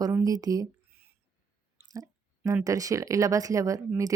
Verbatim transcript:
करून घेते. नंतर शिलाईला बसल्यावर मी ते